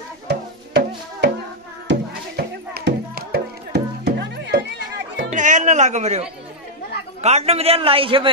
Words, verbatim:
लग मेरे काटने में लाई छे।